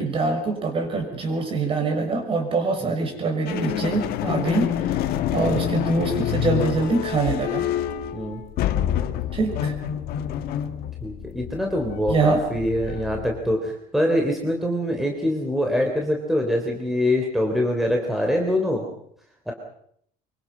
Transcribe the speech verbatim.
डाल को पकड़कर जोर से हिलाने लगा और बहुत सारी स्ट्रॉबेरी नीचे आ गई और उसके दोस्त उसे जल्दी जल्दी खाने लगा। ठीक ठीक है, इतना तो वो काफी है यहाँ तक तो। पर इसमें तुम एक चीज वो ऐड कर सकते हो, जैसे कि ये स्ट्रॉबेरी वगैरह खा रहे हैं दोनों,